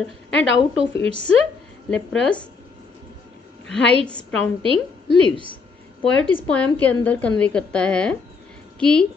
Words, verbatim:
and out of its leprous heights sprouting leaves. Poet इस poem के अंदर convey करता है कि